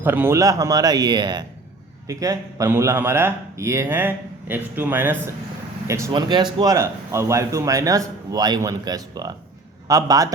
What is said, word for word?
Formula हमारा ये है, ठीक है, फार्मूला हमारा ये है x to minus x one का स्क्वायर और Y to minus Y one का स्क्वायर। अब बात